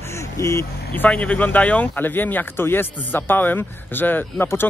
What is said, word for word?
i, i fajnie wyglądają, ale wiem jak to jest z zapałem, że na początku